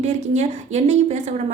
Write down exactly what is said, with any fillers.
இருக்கீங்க, என்னையும் பேச விட